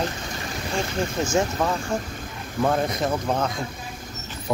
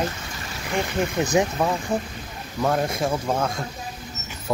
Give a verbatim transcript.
Geen G G Z-wagen, maar een geldwagen.